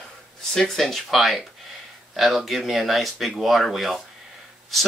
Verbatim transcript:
six inch pipe. That'll give me a nice big water wheel.